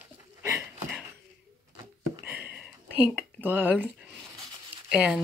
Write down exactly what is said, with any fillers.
pink gloves and